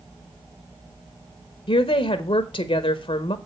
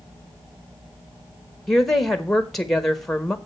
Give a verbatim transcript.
Here they had worked together for